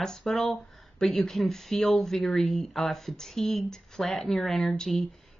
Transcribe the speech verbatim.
hospital, but you can feel very uh, fatigued, flat in your energy.